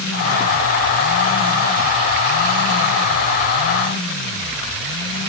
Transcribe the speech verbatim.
(no speech)